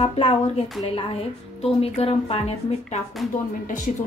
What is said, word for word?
हा फ्लावर घेतलेला आहे तो मी गरम पाण्यात मीठ टाकून दोन मिनिटं शिजवून